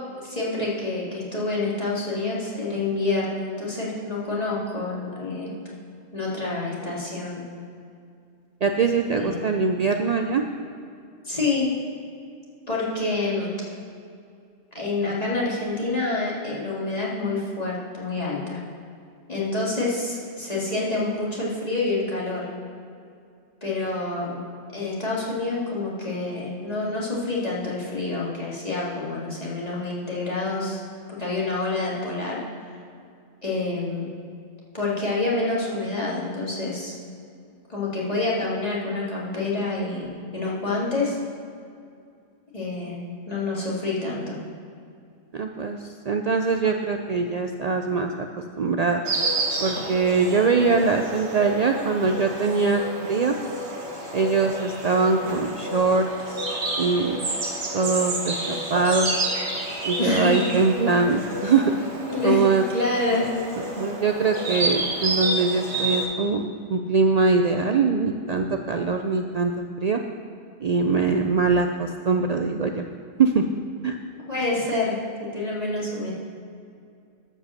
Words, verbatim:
Siempre que, que estuve en Estados Unidos era invierno, entonces no conozco eh, en otra estación. ¿Y a ti sí te gusta el invierno allá? Sí, porque en, acá en Argentina eh, la humedad es muy fuerte, muy alta. Entonces se siente mucho el frío y el calor. Pero en Estados Unidos como que no, no sufrí tanto el frío, aunque hacía como, no sé, menos veinte grados, porque había una ola de polar, eh, porque había menos humedad, entonces como que podía caminar con una campera y, y unos guantes, eh, no, no sufrí tanto. Ah, pues entonces yo creo que ya estabas más acostumbrada, porque yo veía a la gente allá cuando yo tenía frío, ellos estaban con shorts y todos destapados y yo ahí temblando. Como es- Claro. yo creo que en donde yo estoy es como un clima ideal, ni tanto calor ni tanto frío, y me mal acostumbro, digo yo. Puede ser que tenga menos humedad.